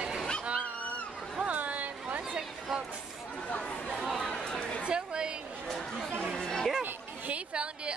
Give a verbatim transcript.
Uh, hold on, one second, folks. So, like, yeah. He, he found it